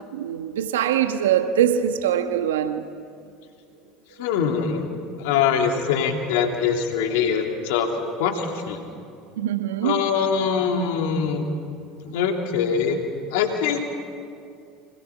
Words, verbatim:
besides uh, this historical one? Hmm, I think that is really a tough question. Um, okay. I think